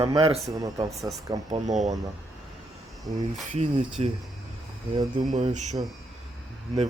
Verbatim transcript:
На Мерсі воно там все скомпоновано. У Infiniti, я думаю, що не